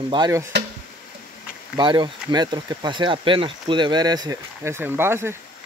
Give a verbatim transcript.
En varios, varios metros que pasé apenas pude ver ese, ese envase.